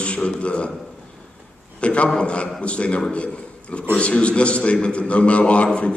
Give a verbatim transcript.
should uh, pick up on that, which they never did. And of course, here's this statement that no metalography